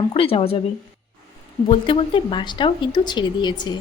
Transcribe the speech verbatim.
করে যাওয়া যাবে। বলতে বলতে বাসটাও কিন্তু ছেড়ে দিয়েছে।